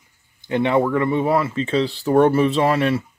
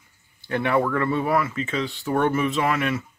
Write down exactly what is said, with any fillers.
And now we're going to move on, because the world moves on, and